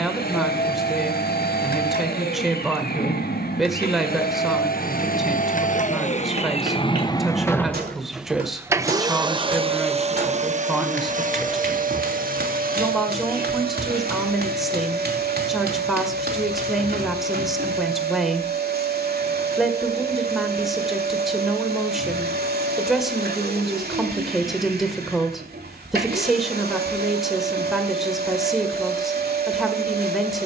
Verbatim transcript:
The other man was there, and had taken a chair by her. Bessie lay back silent and content to look at Margaret's face, touch her articles of dress, with a childish admiration of their fineness of texture. Jean Valjean pointed to his arm and its sling, charged Basque to explain his absence, and went away. Let the wounded man be subjected to no emotion. The dressing of the wounds was complicated and difficult. The fixation of apparatus and bandages by cerecloths, not having been invented